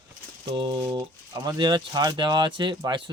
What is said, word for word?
তো আমাদের এবার ছাড় দেওয়া আছে বাইশশো